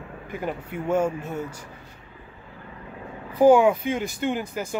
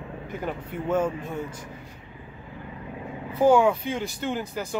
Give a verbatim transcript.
picking up a few welding hoods for a few of the students that's